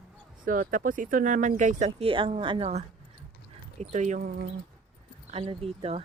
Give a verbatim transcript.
So tapos ito naman guys ang, ang ano ito yung ano dito